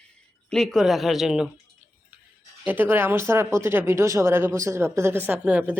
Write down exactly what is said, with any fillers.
Click করে রাখার জন্য, এতে করে আমার সারা প্রতিটা ভিডিও সবার আগে পৌঁছে যাবে আপনাদের কাছে। আপনারা আপনাদের